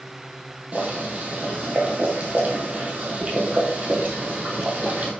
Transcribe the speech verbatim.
(no speech)